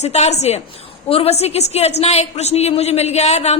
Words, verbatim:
सितार से। उर्वशी किसकी रचना? एक प्रश्न ये मुझे मिल गया है। राम